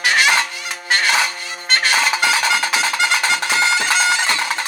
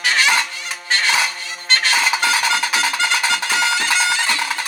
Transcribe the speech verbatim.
(no speech)